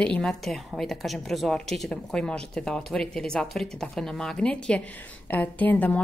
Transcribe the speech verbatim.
imate, ovaj, da kažem, prozorčić koji možete da otvorite ili zatvorite, dakle na magnet je, ten da